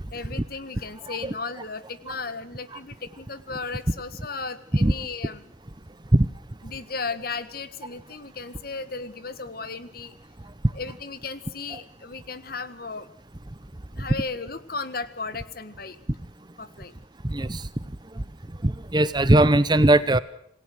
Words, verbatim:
everything we can say in all uh, techno electric technical products also, uh, any um, dig- uh, gadgets, anything we can say they'll give us a warranty. Everything we can see, we can have uh, have a look on that products and buy it offline. Yes. Yes, as you have mentioned that. Uh,